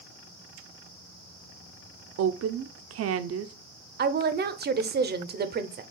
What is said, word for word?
Open, candid. I will announce your decision to the princess.